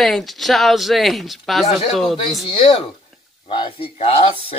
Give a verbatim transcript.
Gente, tchau, gente. Paz a todos. E a gente não tem dinheiro, vai ficar sem.